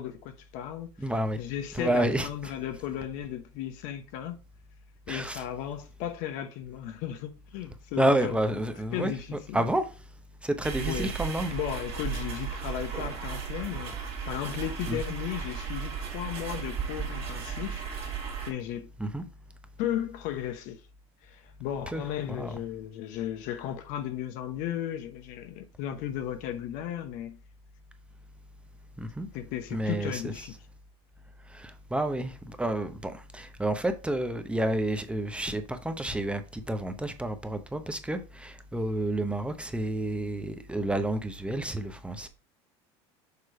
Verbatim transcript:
de quoi tu parles. Ben oui. J'essaie ben d'apprendre oui. le polonais depuis cinq ans et ça avance pas très rapidement. C'est ah oui, bah, très oui. difficile. Ah bon? C'est très difficile oui. comme langue? Bon, écoute, j'y travaille pas à temps plein, mais par exemple, l'été mmh. dernier, j'ai suivi trois mois de cours intensifs et j'ai mmh. peu progressé. Bon, quand même, wow. je, je, je comprends de mieux en mieux, j'ai de plus en plus de vocabulaire, mais mmh. c'est, c'est mais tout un défi. Bah oui, euh, bon. Euh, en fait, euh, y a, euh, j'ai, par contre, j'ai eu un petit avantage par rapport à toi parce que euh, le Maroc, c'est la langue usuelle, c'est le français.